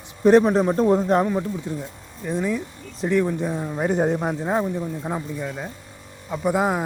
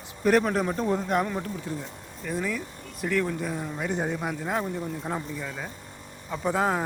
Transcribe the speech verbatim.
Spray பண்ணுறது மட்டும் ஒரு கிராம் மட்டும் கொடுத்துருங்க. எங்கேயும் செடி கொஞ்சம் வைரஸ் அதிகமாக இருந்துச்சுன்னா கொஞ்சம் கொஞ்சம் கணா பிடிக்கும் அதில். அப்போ தான்